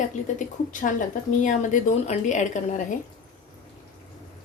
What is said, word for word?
टाकली तर ते खूप छान लागतात. मी यामध्ये दोन अंडी ॲड करणार आहे.